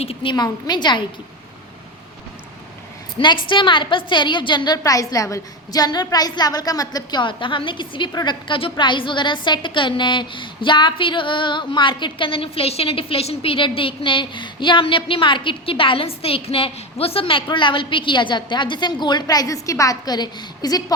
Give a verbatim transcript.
कितनी अमाउंट में जाएगी। नेक्स्ट है हमारे पास theory of general price level. General price level का मतलब क्या होता है, हमने किसी भी प्रोडक्ट का जो प्राइस वगैरह सेट करना है या फिर मार्केट के अंदर इन्फ्लेशन या डिफ्लेशन पीरियड देखना है या हमने अपनी मार्केट की बैलेंस देखना है, वो सब मैक्रो लेवल पे किया जाता है। अब जैसे हम गोल्ड प्राइजेस की बात करें, इज इट